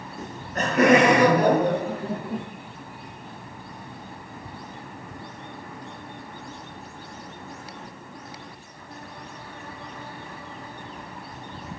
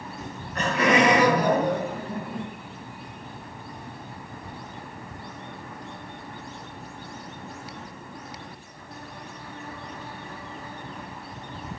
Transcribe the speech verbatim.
(no speech)